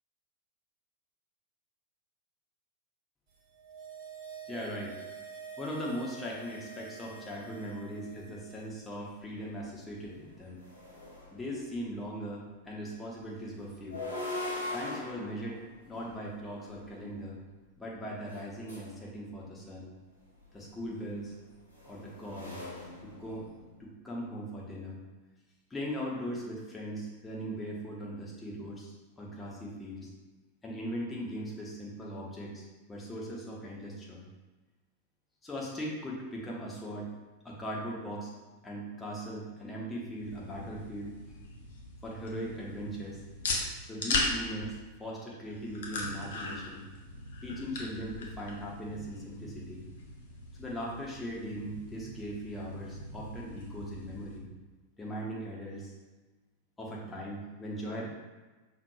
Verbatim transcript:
Yeah, right. One of the most striking aspects of childhood memories is the sense of freedom associated with them. Days seemed longer and responsibilities were fewer. Times were measured not by clocks or calendar, but by the rising and setting for the sun, the school bells, or the call to go to come home for dinner. Playing outdoors with friends, running barefoot on dusty roads or grassy fields, and inventing games with simple objects were sources of endless joy. So a stick could become a sword, a cardboard box and castle, an empty field, a battlefield for heroic adventures. So these movements foster creativity and imagination, teaching children to find happiness in simplicity. So the laughter shared in these carefree hours often echoes in memory, reminding adults of a time when joy